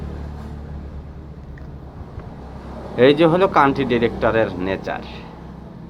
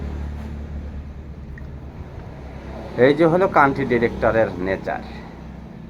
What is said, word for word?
এই যে হলো কান্ট্রি ডিরেক্টরের নেচার।